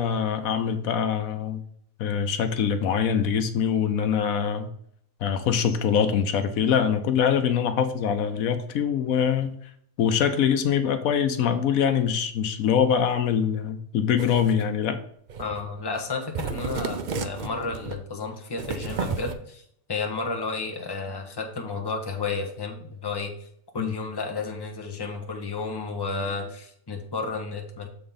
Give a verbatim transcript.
اعمل بقى آه، شكل معين لجسمي، وان انا اخش بطولات ومش عارف ايه. لا، انا كل هدفي ان انا احافظ على لياقتي و... وشكل جسمي يبقى كويس مقبول، يعني مش مش اللي هو بقى اعمل البيج رامي يعني، لا. اه لا، اصل انا فاكر ان انا المره اللي انتظمت فيها في الجيم بجد هي المره اللي هو ايه، آه، خدت الموضوع كهوايه، فاهم؟ اللي هو ايه، كل يوم لا لازم ننزل الجيم كل يوم ونتمرن